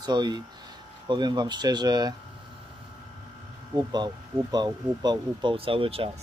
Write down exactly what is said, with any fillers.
Co i powiem wam szczerze, upał, upał, upał, upał cały czas.